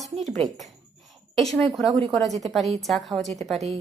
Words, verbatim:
Minute break. এই সময় ঘোরাঘুরি করা যেতে পারে, চা খাওয়া যেতে পারে।